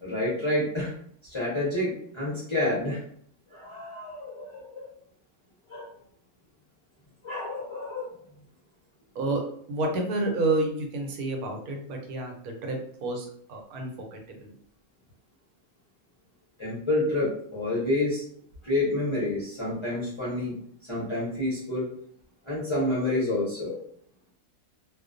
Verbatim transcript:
Right, right. Strategic and scared. Uh, whatever uh, you can say about it, but yeah, the trip was uh, unforgettable. Temple trip always create memories, sometimes funny, sometimes peaceful, and some memories also.